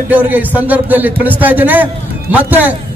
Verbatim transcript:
ಅವರಿಗೆ ಈ ಸಂದರ್ಭದಲ್ಲಿ ತಿಳಿಸ್ತಾ ಇದ್ದೇನೆ. ಮತ್ತೆ